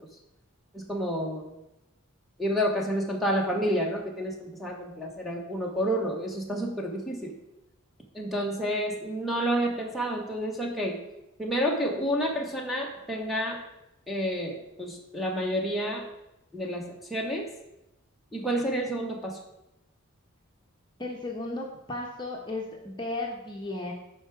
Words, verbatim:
Es como ir de vacaciones con toda la familia, ¿no? Que tienes que empezar a complacer uno por uno, y eso está súper difícil. Entonces, no lo había pensado. Entonces, ok, primero que una persona tenga eh, pues, la mayoría de las acciones. ¿Y cuál sería el segundo paso? El segundo paso es ver bien